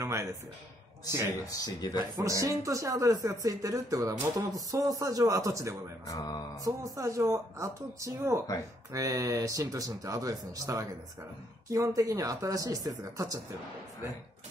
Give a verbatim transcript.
名前ですが。違います。不思議ですね。この新都心アドレスがついてるってことは、もともと捜査上跡地でございます。捜査上跡地を、はい、えー、新都心というアドレスにしたわけですから、基本的には新しい施設が建っちゃってるわけですね。